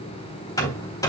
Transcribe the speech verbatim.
(no speech)